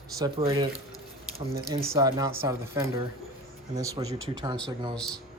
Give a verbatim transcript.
separate it from the inside and outside of the fender. And this was your two turn signals